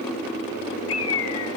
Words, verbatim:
(no speech)